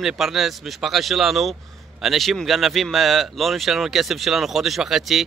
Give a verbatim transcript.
לפרנס משפחה שלנו, אנשים גנבים לא נמשלנו כסף שלנו חודש וחצי,